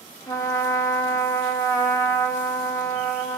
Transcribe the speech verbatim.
(no speech)